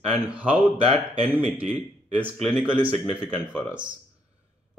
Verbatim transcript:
and how that enmity is clinically significant for us.